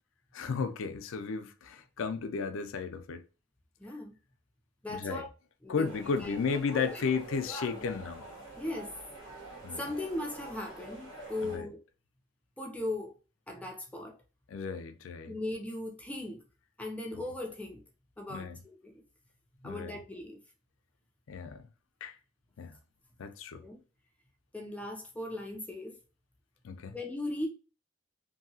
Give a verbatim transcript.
Okay, so we've come to the other side of it. Yeah, that's Right. what Could be, could be. defines the Maybe that person. faith is shaken now. Yes, Hmm. something must have happened Right. to put you at that spot, Right, right, made you think and then overthink about right, something, about that right. belief. Yeah, yeah. That's true. Okay. Then last four line says, Okay. when you reach